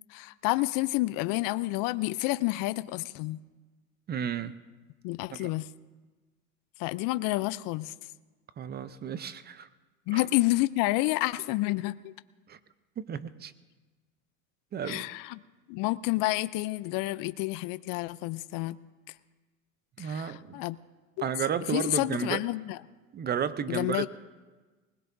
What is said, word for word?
طعم السمسم بيبقى باين قوي، اللي هو بيقفلك من حياتك اصلا، امم. من الاكل بس. فدي ما تجربهاش خالص. خلاص ماشي. هات اندومي شعريه احسن منها. ماشي. طب. ممكن بقى ايه تاني تجرب؟ ايه تاني حاجات ليها علاقه بالسمك؟ آه. أب- انا جربت في برضو صوصات بتبقى الجمبري. نازله. جربت الجمبري. جمبري.